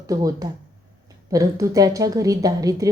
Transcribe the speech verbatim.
होता, परंतु त्याच्या घरी दारिद्र्य